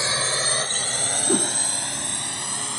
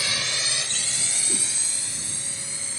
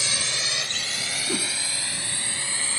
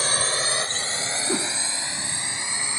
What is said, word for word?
(no speech)